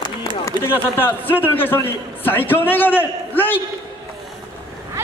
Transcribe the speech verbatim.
見てくださった全てのお客様に最高の笑顔で礼。